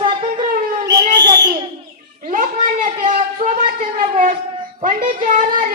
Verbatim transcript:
स्वातंत्र्यवीर घेण्यासाठी लोकमान्य टिळक, सुभाषचंद्र बोस, पंडित जवाहरलाल